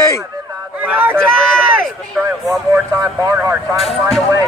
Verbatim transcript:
One more time, Barnhart trying to find a way.